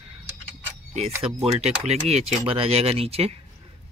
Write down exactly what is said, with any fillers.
ये सब बोल्टें खुलेगी, ये चेम्बर आ जाएगा नीचे।